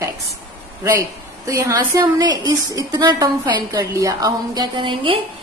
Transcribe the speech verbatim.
Tax, right. तो यहां से हमने इस इतना टर्म फाइंड कर लिया। अब हम क्या करेंगे,